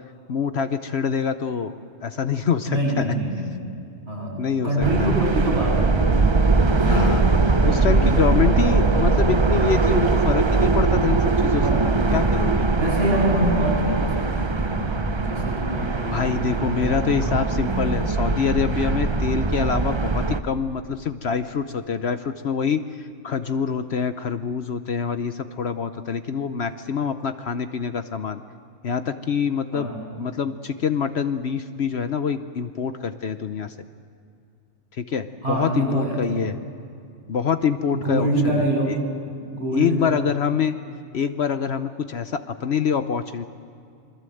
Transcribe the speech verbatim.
मुंह उठा के छेड़ देगा तो ऐसा नहीं हो नहीं सकता नहीं है। नहीं नहीं नहीं हाँ, नहीं हो सकता। कंट्री को भी तो बात है। हाँ, उस टाइम की गवर्नमेंट ही मतलब इतनी ये थी, उनको फर्क ही नहीं पड़ता था इन सब चीज़ों से। क्या करेंगे वैसे यार हम बात नहीं कर सकते जैसे कि भाई? देखो मेरा तो हिसाब सिंपल है, सऊदी अरेबिया में तेल के अलावा बहुत ही कम, मतलब सिर्फ ड्राई फ्रूट्स होते हैं। ड्राई फ्रूट्स में वही खजूर होते हैं, खरबूज होते हैं और ये सब थोड़ा बहुत होता है, लेकिन वो मैक्सिमम अपना खाने पीने का सामान, यहाँ तक कि मतलब हाँ मतलब चिकन मटन बीफ भी जो है ना वो इंपोर्ट करते हैं दुनिया से। ठीक है, हाँ बहुत ये तो इंपोर्ट का है ये है, बहुत इंपोर्ट का गोल्ड का ऑप्शन ले लो, है। ए, गोल्ड एक का। बार अगर हमें एक बार अगर हमें कुछ ऐसा अपने लिए अपॉर्चुनिटी